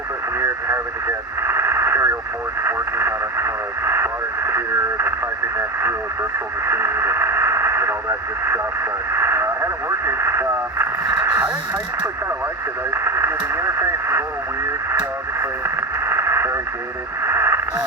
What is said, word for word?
Here at Harvey, they got serial ports working on a uh, modern computer and typing that through a virtual machine and, and all that good stuff. But uh, I had it working. Uh, I, I actually kind of liked it. I, you know, the interface is a little weird, obviously, very dated.